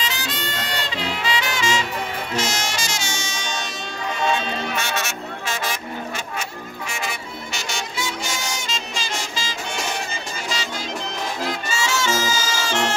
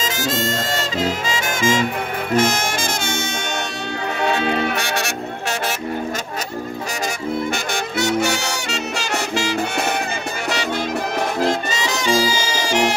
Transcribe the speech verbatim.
(no speech)